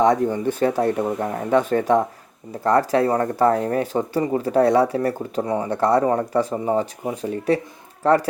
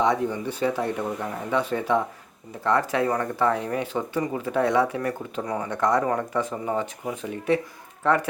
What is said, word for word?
ஆதி வந்து ஸ்வேதா கிட்ட கொடுக்காங்க. எந்தா ஸ்வேதா, இந்த கார் சாவி உனக்கு தான், இனிமேல் சொத்துன்னு கொடுத்துட்டா எல்லாத்தையுமே கொடுத்துடணும், அந்த கார் உனக்கு தான் சொந்தம் வச்சுக்கோன்னு சொல்லிவிட்டு கார்